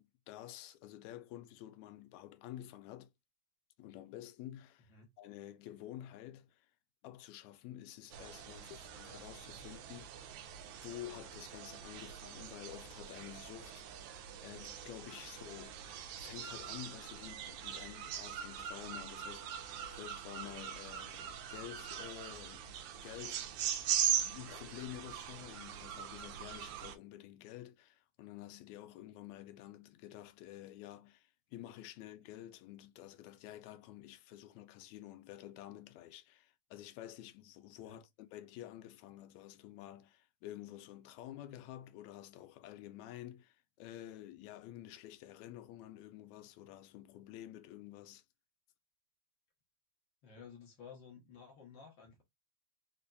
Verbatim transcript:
das, also der Grund, wieso man überhaupt angefangen hat. Und am besten Mhm. eine Gewohnheit abzuschaffen, ist es erstmal herauszufinden, wo hat das Ganze angefangen, weil oft hat eine Sucht, äh, glaube ich, so, es fängt halt an, also wie mit einem Art von Trauma. Das heißt, vielleicht war mal äh, Geld, äh, Geld ein Problem oder so und dann hast du gesagt, ja, ich brauche unbedingt Geld. Und dann hast du dir auch irgendwann mal gedankt, gedacht, äh, ja, wie mache ich schnell Geld? Und da hast du gedacht, ja, egal, komm, ich versuche mal Casino und werde halt damit reich. Also ich weiß nicht, wo, wo hat es denn bei dir angefangen? Also hast du mal irgendwo so ein Trauma gehabt oder hast du auch allgemein äh, ja irgendeine schlechte Erinnerung an irgendwas oder hast du ein Problem mit irgendwas? Ja, also das war so nach und nach einfach.